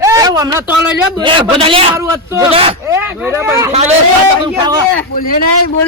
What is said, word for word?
એ હમણાં તો લઈ લે. એ બધા લે. મારું હતો. એ બોલે નહીં બોલે.